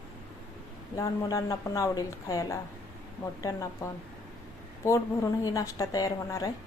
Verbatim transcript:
लहान मुलांना पण आवडेल खायला, मोठ्यांना पण. पोट भरूनही नाश्ता तयार होणार आहे.